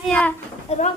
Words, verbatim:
Ja, Rob